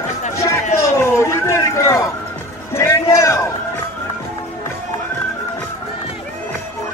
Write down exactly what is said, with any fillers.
Jacko, you did it, girl. Danielle.